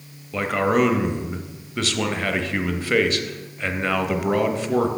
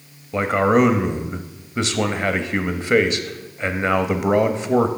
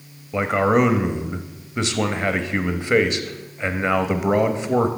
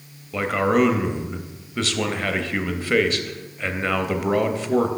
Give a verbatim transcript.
Like our own moon, this one had a human face, and now the broad fork